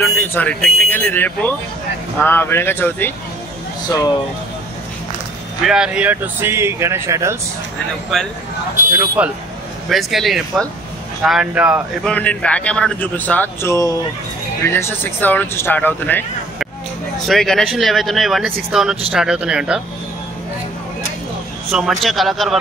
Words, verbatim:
Sorry technically రేపు Vinayaka Chavithi. So we are here to see Ganesh idols in Uppal. In Uppal, basically in Uppal. And ఇప్పుడు నేను back camera నుంచి చూపిస్తా. So ఇవి just six thousand నుంచి start అవుతున్నాయి. So ఈ గణేషులు ఏవైతే ఉన్నాయో ఇవన్నీ సిక్స్ థౌసండ్ నుంచి స్టార్ట్ అవుతున్నాయి అంట. సో మంచిగా కళాకారు